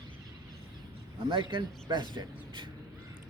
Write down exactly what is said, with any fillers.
American President